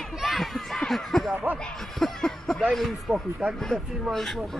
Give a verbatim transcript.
Daj mi spokój, tak? Ten film ma już